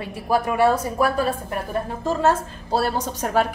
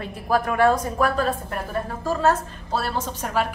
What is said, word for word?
veinticuatro grados. En cuanto a las temperaturas nocturnas, podemos observar que